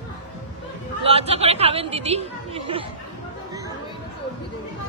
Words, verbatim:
লজ্জা করে খাবেন দিদি।